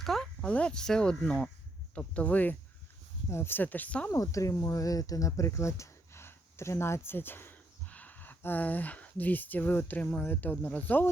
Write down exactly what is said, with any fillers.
але все одно. Тобто ви все те ж саме отримуєте, наприклад, тринадцять двісті ви отримуєте одноразово,